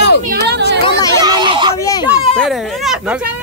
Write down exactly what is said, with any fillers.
Espere, no.